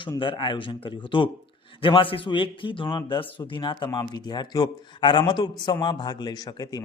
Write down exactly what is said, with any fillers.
સુંદર આયોજન કર્યું હતું, જેમાં શિશુ એક થી ધોરણ દસ સુધીના તમામ વિદ્યાર્થીઓ આ રમત ઉત્સવમાં ભાગ લઈ શકે તે